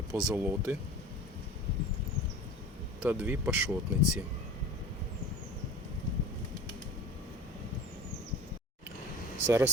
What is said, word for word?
позолоти та дві пашотниці. Зараз